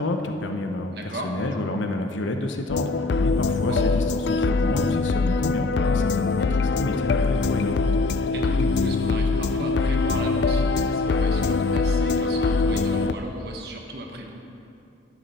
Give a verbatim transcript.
qui ont permis à mon D'accord. personnel ou alors même à la violette de s'étendre. Et parfois, c'est à distance très grande, c'est seul du coup, mais on peut avoir certainement maîtriser le métier de la réseau et Et donc, est-ce qu'on arrive parfois à prévoir à l'avance ces situations de passer qui sont encore une fois, alors on voit surtout après.